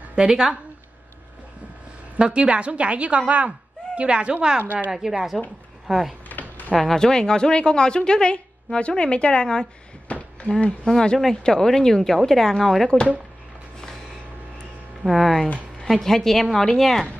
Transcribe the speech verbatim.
Để đi con. Rồi kêu Đà xuống chạy với con phải không? Kêu Đà xuống phải không? Rồi rồi kêu Đà xuống. Rồi. Rồi ngồi xuống đi, ngồi xuống đi, con ngồi xuống trước đi. Ngồi xuống đi mẹ cho Đà ngồi. Rồi, con ngồi xuống đi. Trời ơi nó nhường chỗ cho Đà ngồi đó cô chú. Rồi, hai, hai chị em ngồi đi nha.